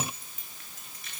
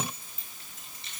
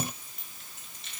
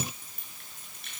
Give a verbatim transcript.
(no speech)